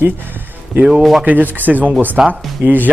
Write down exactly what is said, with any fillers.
Eu acredito que vocês vão gostar e já